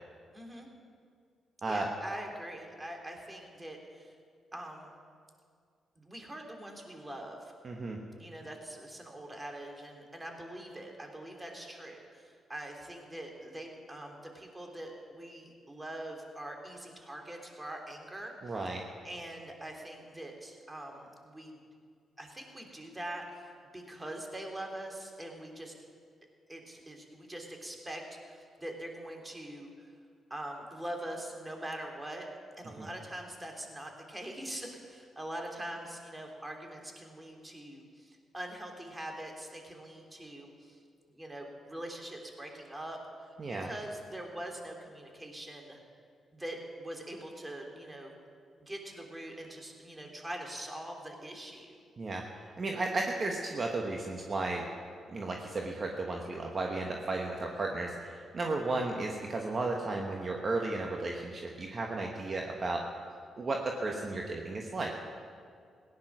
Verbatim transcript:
Mhm. Yeah, Uh I agree. I I think that, um, we hurt the ones we love. Mhm. You know, that's it's an old adage, and and I believe it. I believe that's true. I think that they um, the people that we love are easy targets for our anger, Right. and I think that, um, we I think we do that because they love us, and we just i it's it's we just expect that they're going to, um, love us no matter what, and a Mhm. lotta times that's not the case. A lotta times, you know, arguments can lead to unhealthy habits, they can lead to, you know, relationships breaking up Yeah. because there was no communication that was able to, you know, get to the root and just, you know, try to solve the issue. Yeah. I mean, I I think there's two other reasons why, you know, like you said, we hurt the ones we love, why we end up fighting with our partners. Number one is because a lot of the time when you're early in a relationship, you have an idea about what the person you're dating is like.